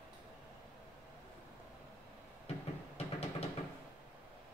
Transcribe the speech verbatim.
(no speech)